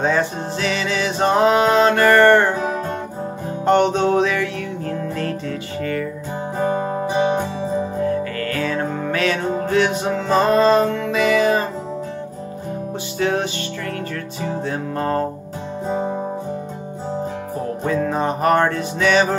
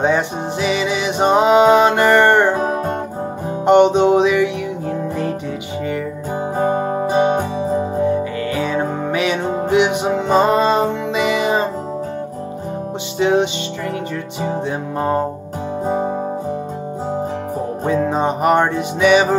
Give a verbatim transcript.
Glasses in his honor, although their union they did share. And a man who lives among them was still a stranger to them all. For when the heart is never